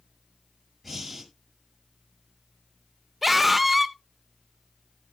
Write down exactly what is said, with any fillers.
(no speech)